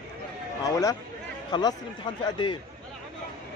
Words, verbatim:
معقولة؟ خلصت الامتحان في قد ايه؟